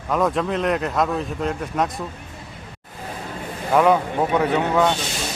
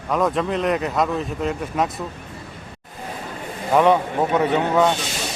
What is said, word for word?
હાલો જમી લે, કંઈ સારું હોય છે તો એડ્રેસ નાખશું. હાલો બપોરે જમવા